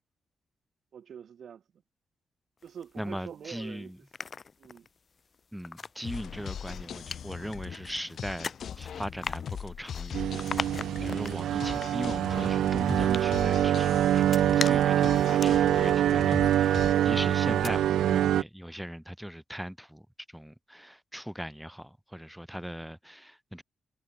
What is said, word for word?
我觉得是这样子的，就是不会说没有人。嗯嗯，基于你这个观点，我我认为是时代发展的还不够长远。比如说往以前，因为我们说的是中间时代，即使现在我认为有些人他就是贪图这种触感也好，或者说他的那种